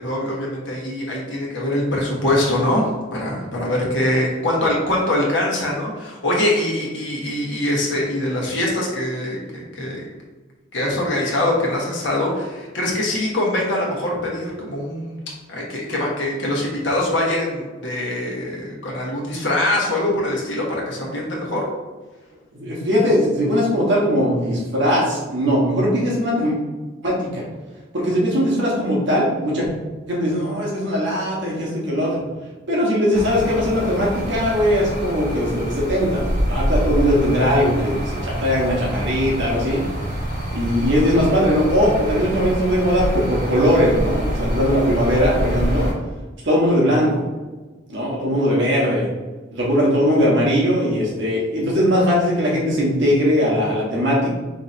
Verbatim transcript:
Obviamente ahí, ahí tiene que haber el presupuesto, ¿no? Para, para ver qué, cuánto, al- cuánto alcanza, ¿no? Oye, y, y, y, y, este, y de las fiestas que, que, que- que has organizado, que no has estado, ¿crees que sí convenga a lo mejor pedir como un, ay, que, que, va- que, que los invitados vayan de, con algún disfraz o algo por el estilo para que se ambiente mejor? Fíjate, si pones como tal, como disfraz, no, mejor pides una temática, porque si pides un disfraz como tal, mucha gente dice, no, es que es una lata y que esto y que lo otro. Pero si les dices, ¿sabes qué va a ser la temática, güey? Así como que de los setenta, ah, claro, todo el mundo tendrá algo, que se chamarra, una chamarrita, algo así, y, y es, es más padre, ¿no? O, también también estuvo de moda por, por colores, ¿no? O sea, entonces la primavera, por ejemplo, pues todo el mundo de blanco, ¿no? Todo el mundo de verde, todo el mundo de amarillo, y este, y entonces es más fácil que la gente se integre a la, a la temática.